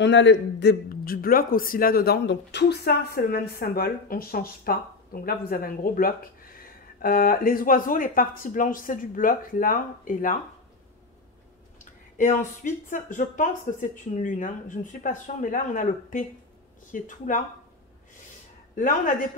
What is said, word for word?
On a le, des, du bloc aussi là-dedans. Donc tout ça, c'est le même symbole. On ne change pas. Donc là, vous avez un gros bloc. Euh, les oiseaux, les parties blanches, c'est du bloc là et là. Et ensuite, je pense que c'est une lune. Hein. Je ne suis pas sûre, mais là, on a le P qui est tout là. Là, on a des